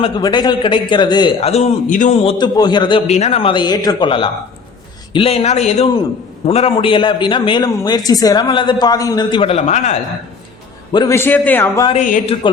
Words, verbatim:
நமக்கு விடைகள் கிடைக்கிறது, அதுவும் இதுவும் ஒத்து போகிறது அப்படின்னா நம்ம அதை ஏற்றுக்கொள்ளலாம். இல்லை என்னால் எதுவும் உணர முடியலை அப்படின்னா மேலும் முயற்சி செய்யலாம் அல்லது பாதியில் நிறுத்தி விடலாம். ஆனால் ஒரு விஷயத்தை அவ்வாறே ஏற்றுக்கொள்ள